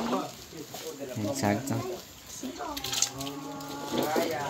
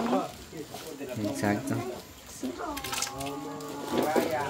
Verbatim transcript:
Exacto.